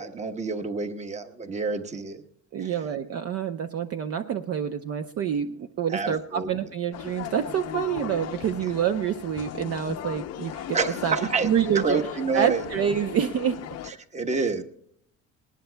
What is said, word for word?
I won't be able to wake me up, I guarantee it. You're like, "Uh-uh, that's one thing I'm not gonna play with is my sleep." When it start popping up Absolutely. in your dreams that's so funny though, because you love your sleep, and now it's like you get to sabotage your dreams. Encroaching on That's it. crazy. It is.